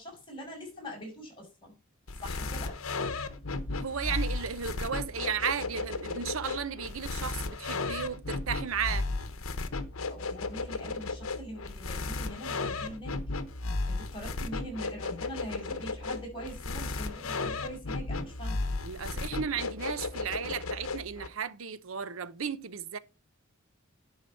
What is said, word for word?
الشخص اللي انا لسه ما قابلتوش اصلا، صح كده؟ هو يعني الجواز يعني عادي ان شاء الله ان بيجي لك شخص بتحبيه وبترتاحي معاه. ومين اللي قال ان الشخص اللي هيجي هنا هيجي هناك؟ انت افترضتي مين ان ربنا اللي هيجيب لي حد كويس هنا كويس هناك؟ انا مش فاهمه. اصل احنا ما عندناش في العيله بتاعتنا ان حد يتغرب، بنتي بالذات